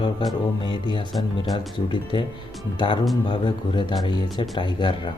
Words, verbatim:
সরকার ও মেহেদী হাসান মিরাজ জুটিতে দারুণভাবে ঘুরে দাঁড়িয়েছে টাইগাররা।